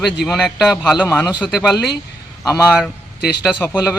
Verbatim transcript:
জীবনে একটা ভালো মানুষ হতে পারলেই আমার চেষ্টা সফল হবে।